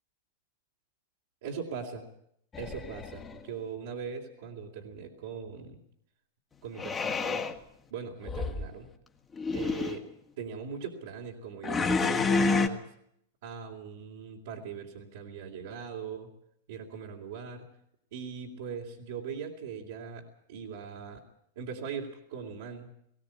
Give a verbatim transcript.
Eso pasa, eso pasa. Yo una vez cuando terminé con, con mi pareja, bueno, me terminaron, eh, teníamos muchos planes, como ir a comer pizzas, a un parque de diversiones que había llegado, ir a comer a un lugar, y pues yo veía que ella iba, empezó a ir con un man.